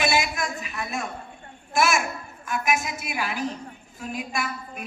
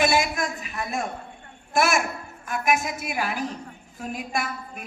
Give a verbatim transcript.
बोलायचं झालं तर आकाशाची राणी सुनीता